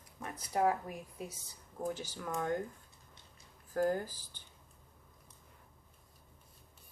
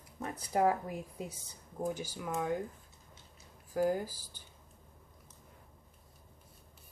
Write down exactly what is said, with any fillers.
Might start with this gorgeous mauve first.